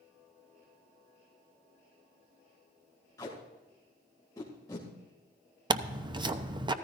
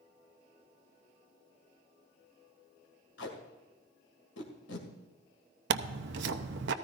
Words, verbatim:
(no speech)